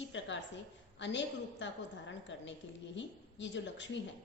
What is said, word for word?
इसी प्रकार से अनेक रूपता को धारण करने के लिए ही ये जो लक्ष्मी है